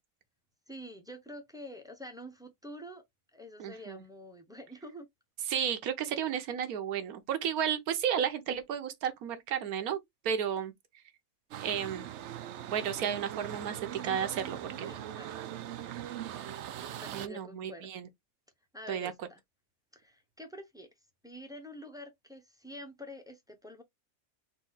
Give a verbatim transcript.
Sí, yo creo que, o sea, en un futuro eso sería Ujú. muy bueno. Sí, creo que sería un escenario bueno, porque igual, pues sí, a la gente le puede gustar comer carne, ¿no? Pero, em, bueno, si hay una forma más ética de hacerlo, ¿por qué no? Bueno, Sí, yo no, muy concuerdo. bien, A estoy ver, de acuerdo. esta. ¿Qué prefieres? ¿Vivir en un lugar que siempre esté polvo?